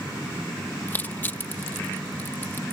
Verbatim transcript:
(no speech)